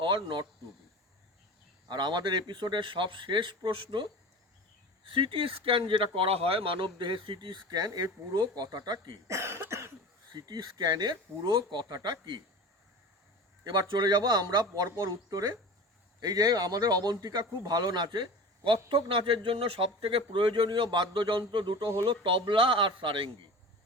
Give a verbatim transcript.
Or not to B. আর আমাদের এপিসোডের সব শেষ প্রশ্ন, সিটি স্ক্যান যেটা করা হয় মানবদেহে, সিটি স্ক্যান এর পুরো কথাটা কি? সিটি স্ক্যানের পুরো কথাটা কি? এবার চলে যাব আমরা পরপর উত্তরে। এই যে আমাদের অবন্তিকা খুব ভালো নাচে। কত্থক নাচের জন্য সব থেকে প্রয়োজনীয় বাদ্যযন্ত্র দুটো হলো তবলা আর সারেঙ্গি।